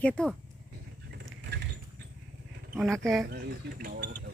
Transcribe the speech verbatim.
gitu. Anaknya